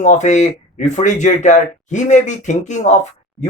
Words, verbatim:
of a refrigerator, he may be thinking of